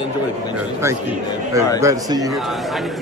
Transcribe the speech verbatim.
Enjoy it. Thank you. Hey, right. Glad to see you here. Uh,